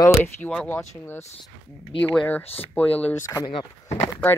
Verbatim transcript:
So if you are watching this, beware, spoilers coming up right